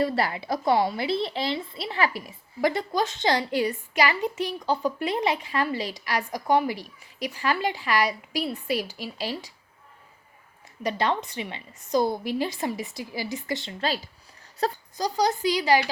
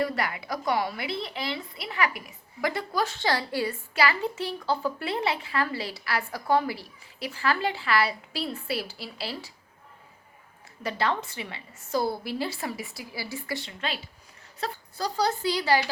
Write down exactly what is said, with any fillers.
that a comedy ends in happiness. But the question is, can we think of a play like Hamlet as a comedy if Hamlet had been saved in end? The doubts remain. So we need some dis- uh, discussion, right? So, so first see that